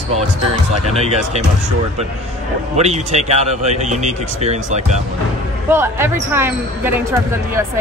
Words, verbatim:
basketball experience like? I know you guys came up short, but what do you take out of a, a unique experience like that one? Well, every time getting to represent the U S A